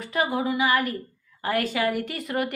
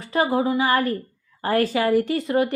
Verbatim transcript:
गोष्ट घडून आली. ऐशा रीती श्रोते